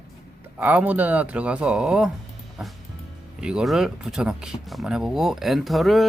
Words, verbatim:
아무데나 들어가서 이거를 붙여넣기 한번 해보고 엔터를